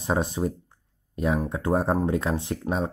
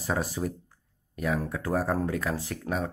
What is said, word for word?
Sweet. Yang kedua akan memberikan signal